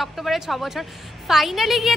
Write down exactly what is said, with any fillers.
অক্টোবরে ছ বছর ফাইনালি গিয়ে